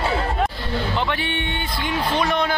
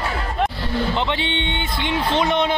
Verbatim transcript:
पापा जी scene full on